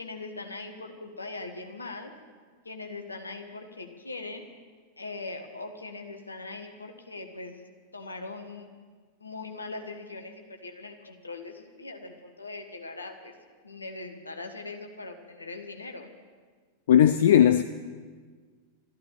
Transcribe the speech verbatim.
quienes están ahí por culpa de alguien más, quienes están ahí porque quieren, eh, o quienes están ahí porque pues tomaron muy malas decisiones y perdieron el control de sus vidas al punto de llegar a pues necesitar hacer eso para obtener el dinero. Bueno, sí, en las